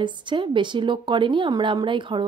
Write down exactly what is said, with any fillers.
এসছে, বেশি লোক করেনি, আমরা আমরাই ঘরোয়া